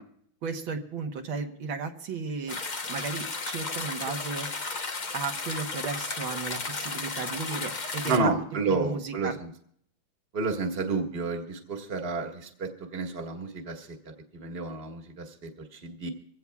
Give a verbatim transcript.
Questo è il punto, cioè i ragazzi magari cercano in base a quello che adesso hanno la possibilità di vedere ed è No, no, tanto più quello quello musica. senza quello senza dubbio. Il discorso era rispetto, che ne so, alla musicassetta che ti vendevano la musicassetta o il CD.